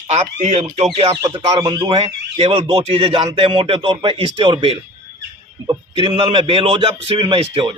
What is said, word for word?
आप क्योंकि आप पत्रकार बंधु हैं, केवल दो चीज़ें जानते हैं मोटे तौर पे, स्टे और बेल। क्रिमिनल में बेल हो जाए, सिविल में स्टे हो जाए।